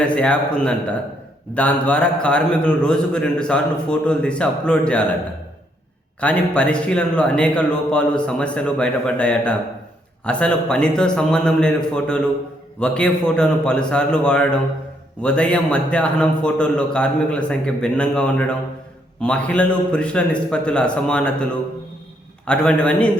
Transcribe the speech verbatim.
App ఉందంట. దాని ద్వారా కార్మికులు రోజుకు రెండు సార్లు ఫోటోలు తీసి అప్లోడ్ చేయాలట. కానీ పరిశీలనలో అనేక లోపాలు సమస్యలు బయటపడ్డాయట. అసలు పనితో సంబంధం లేని ఫోటోలు, ఒకే ఫోటోను పలుసార్లు వాడడం, ఉదయం మధ్యాహ్నం ఫోటోల్లో కార్మికుల సంఖ్య భిన్నంగా ఉండడం, మహిళలు పురుషుల నిష్పత్తుల అసమానతలు, అటువంటివన్నీ